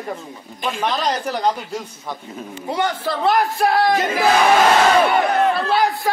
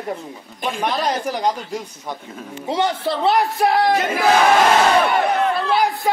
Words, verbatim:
कर लूंगा, पर नारा ऐसे लगा दो दिल से साथी, कुमार सर्वोच्च जिंदाबाद।